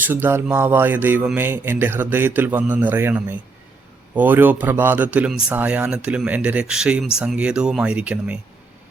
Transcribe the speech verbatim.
പരിശുദ്ധാത്മാവായ ദൈവമേ, എൻ്റെ ഹൃദയത്തിൽ വന്ന് നിറയണമേ. ഓരോ പ്രഭാതത്തിലും സായാഹ്നത്തിലും എൻ്റെ രക്ഷയും സങ്കേതവുമായിരിക്കണമേ.